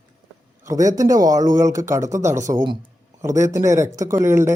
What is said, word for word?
ഹൃദയത്തിൻ്റെ വാൾവുകൾക്ക് കടുത്ത തടസ്സവും ഹൃദയത്തിൻ്റെ രക്തക്കൊലികളുടെ